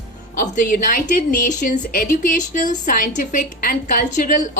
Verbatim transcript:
of the United Nations Educational, Scientific and Cultural